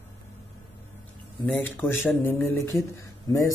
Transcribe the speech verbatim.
next question निम्नलिखित में